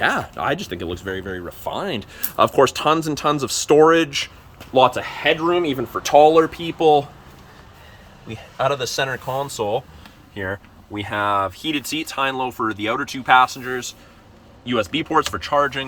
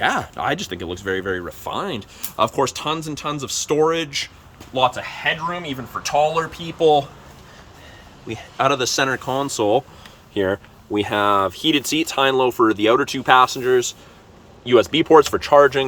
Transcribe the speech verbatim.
yeah, I just think it looks very, very refined. Of course, tons and tons of storage, lots of headroom, even for taller people. We out of the center console here, we have heated seats, high and low for the outer two passengers, U S B ports for charging.